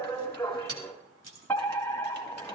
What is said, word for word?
(no speech)